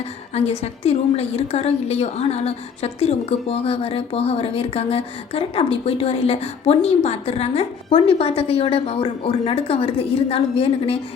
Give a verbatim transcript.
அங்கே சக்தி ரூமில் இருக்காரோ இல்லையோ, ஆனாலும் சக்தி ரூமுக்கு போக வர போக வரவே இருக்காங்க. கரெக்டாக அப்படி போயிட்டு வர இல்லை பொன்னியும் பார்த்துடுறாங்க. பொன்னி பார்த்த கையோட ஒரு ஒரு நடுக்கம் வருது. இருந்தாலும் வேணுக்குனே